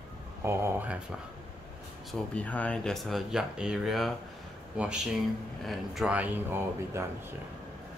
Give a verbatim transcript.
all have lah. So behind there's a yard area, washing and drying all will be done here.